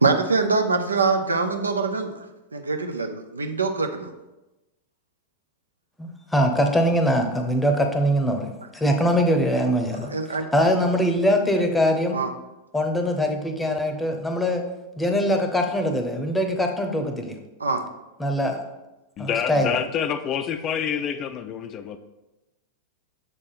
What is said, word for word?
മനസ്സിൽ എന്തോ മനസ്സിൽ ആ ഞാൻ എന്തോ പറഞ്ഞു ഞാൻ കേട്ടിട്ടില്ലായിരുന്നു. Window curtain. ആ കർട്ടനിങ് എന്നാ, വിൻഡോ കർട്ടനിങ് എന്ന് പറയും. ഒരു എക്കണോമിക് ഒരു ലാംഗ്വേജ് അത്. അതായത് നമ്മുടെ ഇല്ലാത്ത ഒരു കാര്യം ഉണ്ടെന്ന് ധരിപ്പിക്കാനായിട്ട് നമ്മൾ ജനലിലൊക്കെ കർട്ടൻ ഇടത്തില്ലേ, വിൻഡോയ്ക്ക് കർട്ടൻ ഇട്ട് വെക്കത്തില്ലേ, നല്ല സ്റ്റൈൽ.